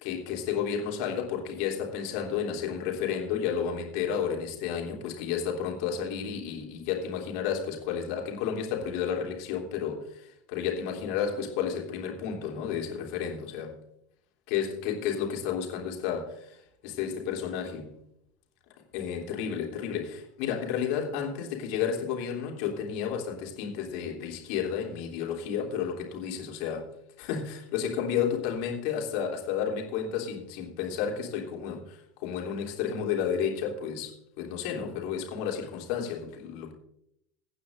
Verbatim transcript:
que, que este gobierno salga porque ya está pensando en hacer un referendo, ya lo va a meter ahora en este año, pues que ya está pronto a salir y, y- y ya te imaginarás pues cuál es la... Aquí en Colombia está prohibida la reelección, pero, pero ya te imaginarás pues cuál es el primer punto, ¿no? De ese referendo, o sea, qué es, qué, qué es lo que está buscando esta, este, este personaje. Eh, terrible, terrible. Mira, en realidad antes de que llegara este gobierno yo tenía bastantes tintes de, de izquierda en mi ideología, pero lo que tú dices, o sea, los he cambiado totalmente hasta, hasta darme cuenta sin, sin pensar que estoy como, como en un extremo de la derecha, pues, pues no sé, ¿no? Pero es como la circunstancia, lo que, lo,